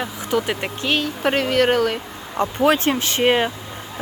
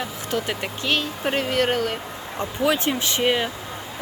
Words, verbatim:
хто ти такий, перевірили, а потім ще